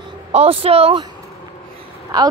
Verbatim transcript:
Also,